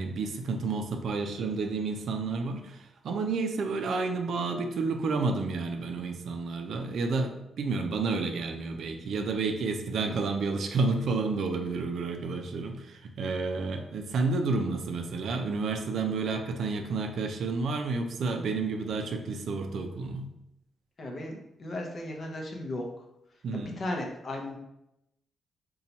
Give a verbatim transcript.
Bir sıkıntım olsa paylaşırım dediğim insanlar var. Ama niyeyse böyle aynı bağı bir türlü kuramadım yani ben o insanlarla. Ya da bilmiyorum, bana öyle gelmiyor belki. Ya da belki eskiden kalan bir alışkanlık falan da olabilir öbür arkadaşlarım. Ee, sende durum nasıl mesela? Üniversiteden böyle hakikaten yakın arkadaşların var mı, yoksa benim gibi daha çok lise ortaokul mu? Yani benim üniversiteden yakın arkadaşım yok. Ya bir Hmm. tane aynı